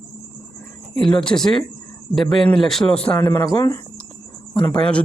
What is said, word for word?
ఇల్లు వచ్చేసి డెబ్బై ఎనిమిది లక్షలు వస్తుందండి మనకు. మనం పైన